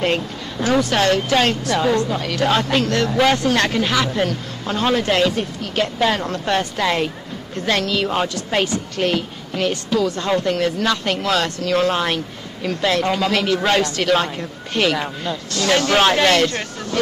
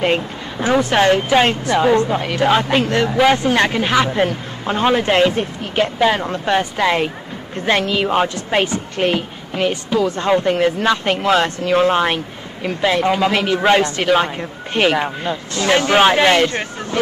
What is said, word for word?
think. And also, don't no, not even I think the worst thing that can happen on holiday is if you get burnt on the first day, because then you are just basically, you know, it spoils the whole thing. There's nothing worse when you're lying in bed, oh, completely roasted like a pig, you know, bright red.